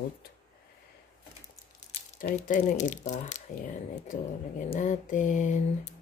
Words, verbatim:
Try tayo ng iba. Ayan, ito. Lagyan natin.